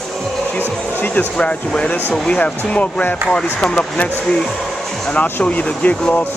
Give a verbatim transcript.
She's, she just graduated, so we have two more grad parties coming up next week, and I'll show you the gig log.